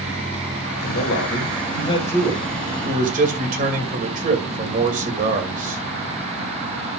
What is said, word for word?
No, Robbie, he went through it. He was just returning from a trip for more cigars.